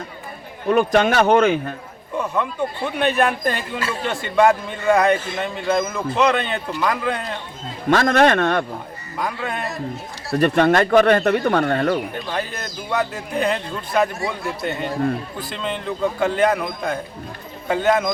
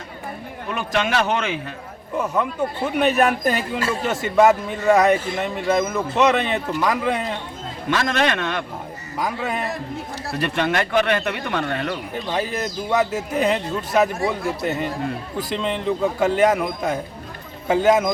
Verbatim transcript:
वो लोग चंगा हो रही हैं। तो हम तो खुद नहीं जानते हैं कि उन लोग को आशीर्वाद मिल रहा है कि नहीं मिल रहा है। उन लोग कह रहे हैं तो मान रहे हैं। मान रहे हैं ना आप? मान रहे हैं। तो जब चंगाई कर रहे हैं तभी तो मान रहे हैं लोग। अरे भाई ये दुआ देते हैं, झूठ साज बोल देते हैं, उसी में इन लोग का कल्याण होता है। कल्याण